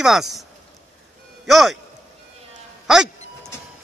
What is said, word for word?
いきます。よい、はい。